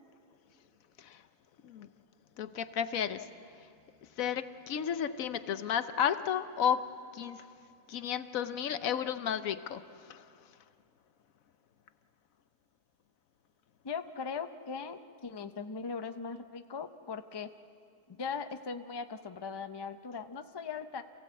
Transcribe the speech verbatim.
¿Tú qué prefieres? ¿Ser quince centímetros más alto o quinientos mil euros más rico? Yo creo que quinientos mil euros más rico porque ya estoy muy acostumbrada a mi altura. No soy alta,